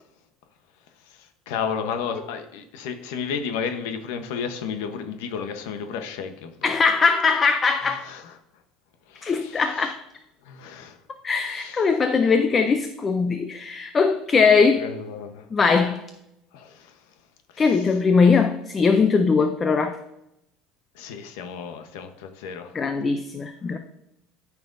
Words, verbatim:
Cavolo, ma no, ah, se, se mi vedi, magari mi vedi pure in foto di assomiglio pure, mi dicono che assomiglio pure a Shaggy un po'. Ci sta. Come hai fatto a dimenticare gli Scooby? Ok, vai. Che hai vinto il primo io? Sì, io ho vinto due per ora. Sì, stiamo, stiamo otto a zero. Grandissime. Gra